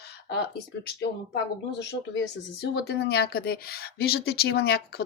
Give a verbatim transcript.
а, изключително пагубно, защото вие се засилвате на някъде, виждате, че има някаква